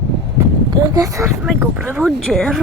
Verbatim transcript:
Deve esserme compré un gelo.